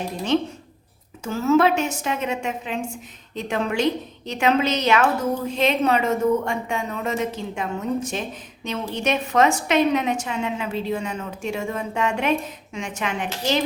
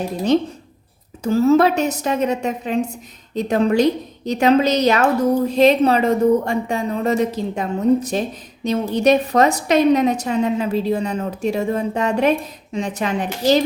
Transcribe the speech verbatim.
ಇದ್ದೀನಿ. ತುಂಬ ಟೇಸ್ಟಾಗಿರುತ್ತೆ ಫ್ರೆಂಡ್ಸ್ ಈ ತಂಬುಳಿ. ಈ ತಂಬುಳಿ ಯಾವುದು ಹೇಗೆ ಮಾಡೋದು ಅಂತ ನೋಡೋದಕ್ಕಿಂತ ಮುಂಚೆ ನೀವು ಇದೇ ಫಸ್ಟ್ ಟೈಮ್ ನನ್ನ ಚಾನಲ್ನ ವಿಡಿಯೋನ ನೋಡ್ತಿರೋದು ಅಂತ ಆದರೆ ನನ್ನ ಚಾನಲ್ ಎ